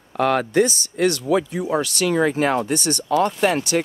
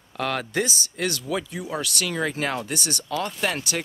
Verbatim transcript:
Uh, this is what you are seeing right now. This is authentic